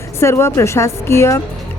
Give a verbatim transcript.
सर्व प्रशासकीय